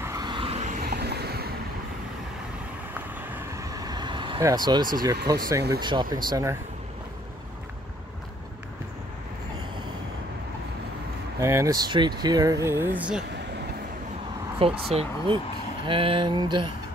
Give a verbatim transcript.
Yeah, so this is your Coast Saint Luke Shopping Center. And this street here is Coast Saint Luke, and